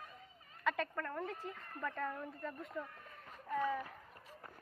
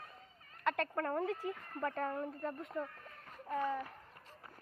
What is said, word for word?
attack பண்ண வந்துச்சு but வந்து தப்பிச்சிட்டோம்